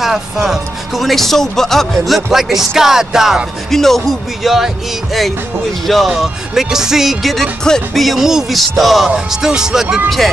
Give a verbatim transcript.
High five, cause when they sober up, it look like they skydiving. You know who we are, E A, who is y'all? Make a scene, get a clip, be a movie star. Still slugging cat.